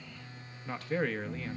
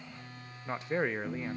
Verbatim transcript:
Not very early, and